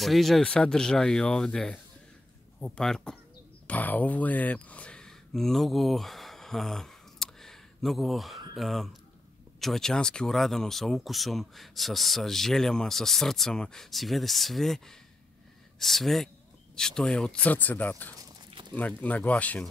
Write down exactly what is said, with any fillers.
sviđaju sadržaji ovdje u parku? Pa ovo je mnogo, a, mnogo a, čovečanski uradeno, sa ukusom, sa, sa željama, sa srcama. Si vede sve, sve što je od srce dato, naglašeno.